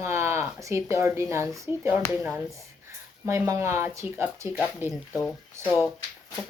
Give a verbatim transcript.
mga city ordinance, city ordinance, may mga check up, check up din to. So,